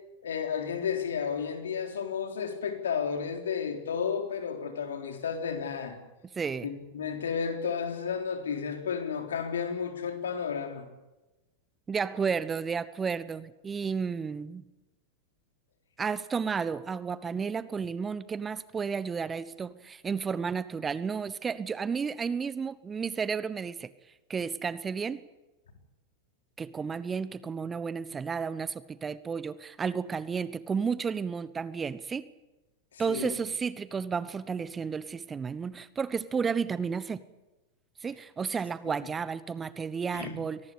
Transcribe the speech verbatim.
Eh, alguien decía, hoy en día somos espectadores de todo, pero protagonistas de nada. Sí. Simplemente ver todas esas noticias, pues no cambian mucho el panorama. De acuerdo, de acuerdo. Y mm, has tomado aguapanela con limón. ¿Qué más puede ayudar a esto en forma natural? No, es que yo, a mí ahí mismo mi cerebro me dice que descanse bien, que coma bien, que coma una buena ensalada, una sopita de pollo, algo caliente, con mucho limón también, ¿sí? Todos esos Sí, cítricos van fortaleciendo el sistema inmune porque es pura vitamina C, ¿sí? O sea, la guayaba, el tomate de árbol.